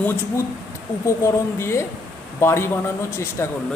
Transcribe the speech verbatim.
মজবুত উপকরণ দিয়ে বাড়ি বানানোর চেষ্টা করলো।